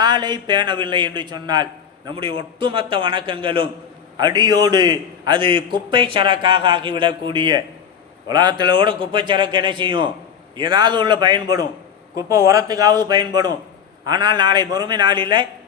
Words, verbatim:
ஆளை பேணவில்லை என்று சொன்னால் நம்முடைய ஒட்டுமொத்த வணக்கங்களும் அடியோடு அது குப்பை சரக்காக ஆகிவிடக்கூடிய, உலகத்தில் கூட குப்பை சரக்கு என்ன செய்யும், ஏதாவது உள்ள பயன்படும், குப்பை உரத்துக்காவது பயன்படும். ஆனால் நாளை மறுமை நாளில்